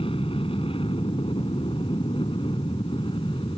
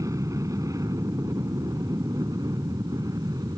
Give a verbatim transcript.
(no speech)